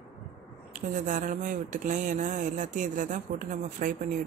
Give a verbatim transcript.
கொஞ்சம் தாராளமாக விட்டுக்கலாம், ஏன்னா எல்லாத்தையும் இதில் தான் போட்டு நம்ம ஃப்ரை பண்ணி